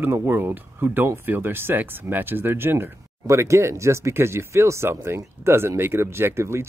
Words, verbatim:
in the world who don't feel their sex matches their gender. But again, just because you feel something doesn't make it objectively